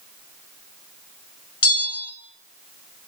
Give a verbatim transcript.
(no speech)